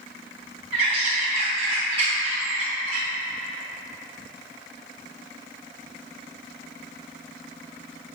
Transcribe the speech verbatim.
(no speech)